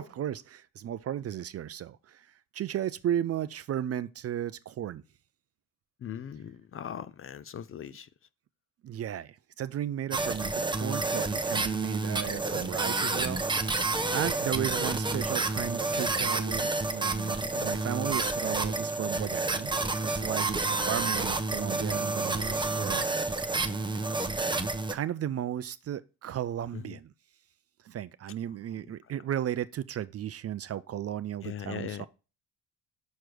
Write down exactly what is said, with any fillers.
Of course, small parenthesis here. So, chicha is pretty much fermented corn. Mm, oh man, sounds delicious. Yeah, it's a drink made of fermented corn and it can be made uh, from rice as well. And there is one special kind of chicha with my family is from is from Boyacá. That's why we are made and uh, kind of the most uh, Colombian thing. I mean, re- related to traditions, how colonial the Yeah, yeah, towns yeah. are.